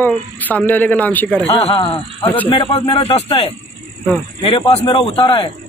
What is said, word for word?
सामने वाले का नाम शिकार है। हाँ हाँ, अगर अच्छा। मेरे पास मेरा दस्ता है, हाँ। मेरे पास मेरा उतारा है,